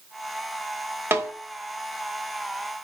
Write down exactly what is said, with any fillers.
(no speech)